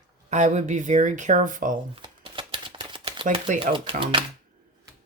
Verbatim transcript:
I would be very careful. Likely outcome.